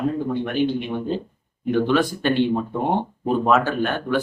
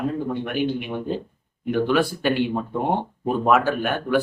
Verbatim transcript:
பன்னெண்டு மணி வரை நீங்க வந்து இந்த துளசி தண்ணியை மட்டும் ஒரு பாட்டில்ல துளசி